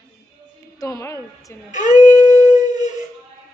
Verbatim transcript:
তোমার হচ্ছে না।